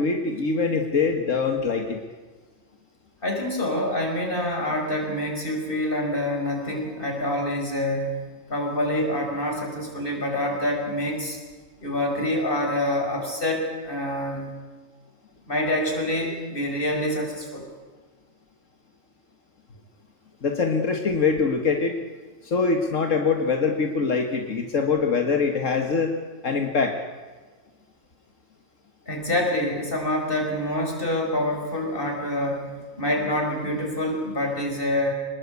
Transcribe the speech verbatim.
it even if they don't like it. I think so. I mean, uh, art that makes you feel and uh, nothing at all is uh, probably or not successfully, but art that makes you agree or uh, upset um, might actually be really successful. That's an interesting way to look at it. So it's not about whether people like it, it's about whether it has uh, an impact. Exactly. Some of the most uh, powerful art uh, might not be beautiful, but is uh,